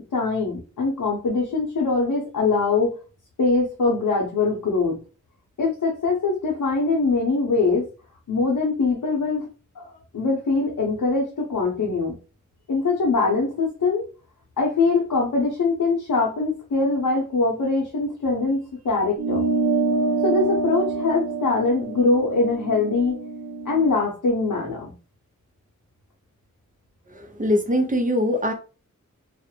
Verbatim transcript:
time, and competition should always allow space for gradual growth. If success is defined in many ways, more than people will will feel encouraged to continue. In such a balanced system, I feel competition can sharpen skill while cooperation strengthens character. So, this approach helps talent grow in a healthy and lasting manner. Listening to you, I